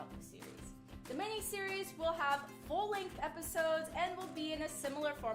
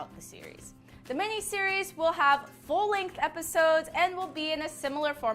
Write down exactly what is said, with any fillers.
of the series. The mini-series will have full-length episodes and will be in a similar format